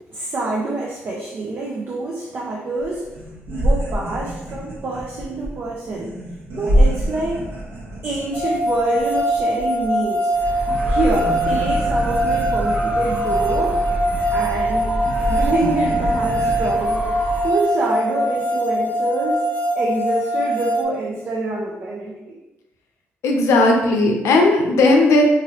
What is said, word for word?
Sardo especially, like those tattoos go passed from person to person. No, it's like ancient version of sharing memes. Here, take some of my fermented dough and bring it back strong. So Sardo influencers existed before Instagram apparently. Exactly. And then there